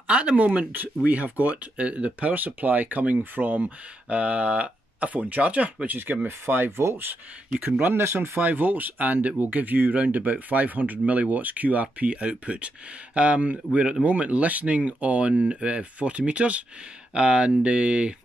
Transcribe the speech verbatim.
At the moment we have got uh, the power supply coming from uh, a phone charger, which is giving me five volts. You can run this on five volts and it will give you around about five hundred milliwatts Q R P output. Um, we're at the moment listening on uh, forty meters, and uh,